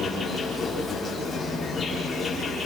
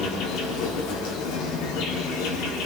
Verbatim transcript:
(no speech)